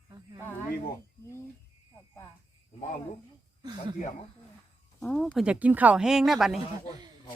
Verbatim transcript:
มีบ่มีป่ามาเอาลูกตะเกียบมั้งอ๋อเพิ่นอยากกินข้าวแห้งนะบัดนี้